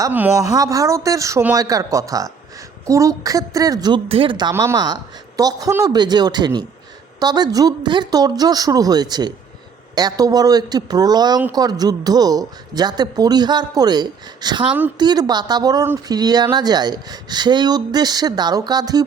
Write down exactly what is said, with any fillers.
মহাভারতের সময়কার কথা। কুরুক্ষেত্রের যুদ্ধের দামামা তখনও বেজে ওঠেনি, তবে যুদ্ধের তোড়জোড় শুরু হয়েছে। এত বড় একটি প্রলয়ঙ্কর যুদ্ধ যাতে পরিহার করে শান্তির বাতাবরণ ফিরিয়ে আনা যায়, সেই উদ্দেশ্যে দ্বারকাধীশ